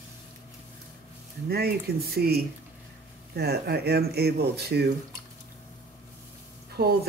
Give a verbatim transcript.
And now you can see that I am able to pull